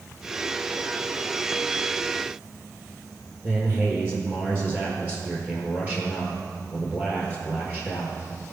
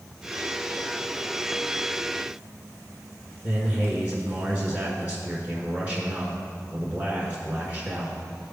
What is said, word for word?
Thin haze of Mars's atmosphere came rushing up, while the blast lashed out.